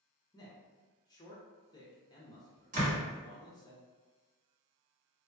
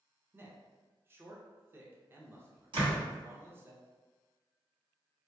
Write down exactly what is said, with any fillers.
Neck: short, thick, and muscular, strongly set.